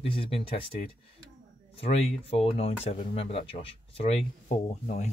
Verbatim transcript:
This has been tested. three four nine seven. Remember that, Josh. three four nine